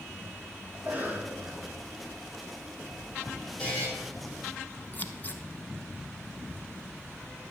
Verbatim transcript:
(no speech)